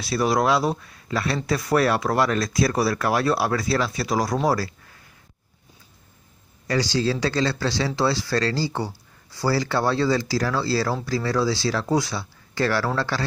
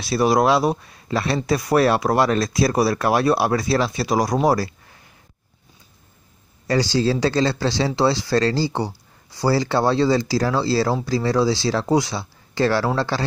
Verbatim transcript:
sido drogado, la gente fue a probar el estiércol del caballo a ver si eran ciertos los rumores. El siguiente que les presento es Ferenico. Fue el caballo del tirano Hierón primero de Siracusa, que ganó una carrera